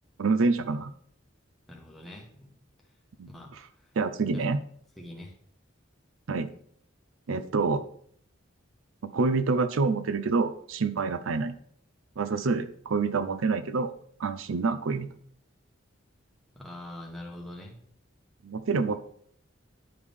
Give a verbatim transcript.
これも前者かな。なるほどね。まあ、じゃあ次じゃあ、ね。次ね。はい。えっと、恋人が超モテるけど心配が絶えない。バーサス、恋人はモテないけど安心な恋人。ああ、なるほどね。モテるも、